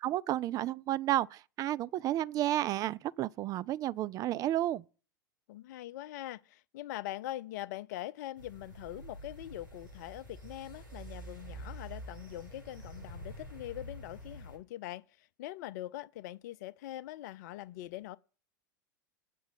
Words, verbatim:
Hông có cần điện thoại thông minh đâu, ai cũng có thể tham gia à, rất là phù hợp với nhà vườn nhỏ lẻ luôn. Cũng hay quá ha. Nhưng mà bạn ơi, nhờ bạn kể thêm giùm mình thử một cái ví dụ cụ thể ở Việt Nam á, là nhà vườn nhỏ họ đã tận dụng cái kênh cộng đồng để thích nghi với biến đổi khí hậu chưa bạn? Nếu mà được á, thì bạn chia sẻ thêm á, là họ làm gì để nổi